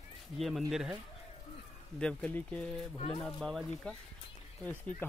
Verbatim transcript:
ये मंदिर है देवकली के भोलेनाथ बाबा जी का। तो इसकी